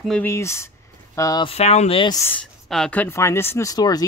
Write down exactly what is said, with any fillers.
movies. Uh, found this. Uh, couldn't find this in the stores